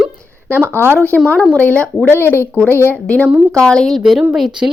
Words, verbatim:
நம்ம ஆரோக்கியமான முறையில் உடல் எடை குறைய தினமும் காலையில் வெறும் வயிற்றில்